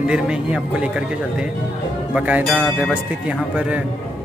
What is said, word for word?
मंदिर में ही आपको लेकर के चलते हैं। बाकायदा व्यवस्थित यहाँ पर